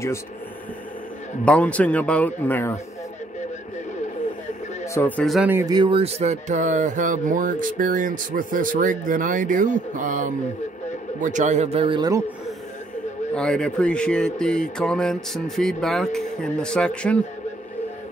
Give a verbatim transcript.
just bouncing about in there. So if there's any viewers that uh, have more experience with this rig than I do, um, which I have very little, I'd appreciate the comments and feedback in the section.